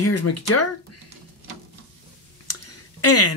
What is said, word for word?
Here's my guitar. And